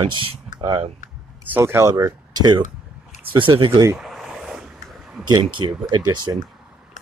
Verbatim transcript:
Um, Soul Calibur two, specifically GameCube edition.